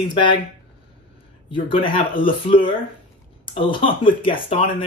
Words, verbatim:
bag. You're going to have Lafleur along with Gaston in there.